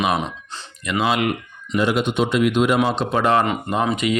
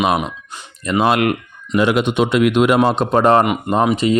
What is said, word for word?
എന്നാണ്. എന്നാൽ നരകത്തെ തൊട്ട് വിദൂരമാക്കപ്പെടാൻ നാം ചെയ്യേണ്ട